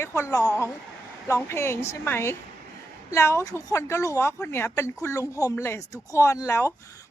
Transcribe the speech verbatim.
คนร้องร้องเพลงใช่ไหมแล้วทุกคนก็รู้ว่าคนนี้เป็นคุณลุงโฮมเลสทุกคนแล้ว